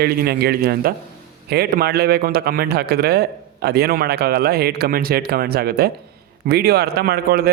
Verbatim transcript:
ಹೇಳಿದ್ದೀನಿ ಹಂಗೆ ಹೇಳಿದ್ದೀನಿ ಅಂತ. ಹೇಟ್ ಮಾಡಲೇಬೇಕು ಅಂತ ಕಮೆಂಟ್ ಹಾಕಿದ್ರೆ ಅದೇನೂ ಮಾಡೋಕ್ಕಾಗಲ್ಲ. ಹೇಟ್ ಕಮೆಂಟ್ಸ್ ಹೇಟ್ ಕಮೆಂಟ್ಸ್ ಆಗುತ್ತೆ. ವಿಡಿಯೋ ಅರ್ಥ ಮಾಡ್ಕೊಳ್ಳದೆ